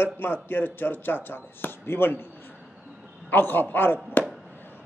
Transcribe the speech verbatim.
ભારતમાં અત્યારે ચર્ચા ચાલે છે ભિવંડી આખા ભારતમાં